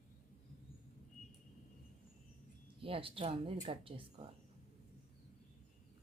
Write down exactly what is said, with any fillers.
Extra ఉంది ఇది cut చేసుకోవాలి.